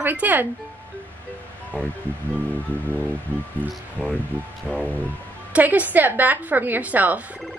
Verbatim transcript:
By ten. I could rule the world with this kind of talent. Take a step back from yourself.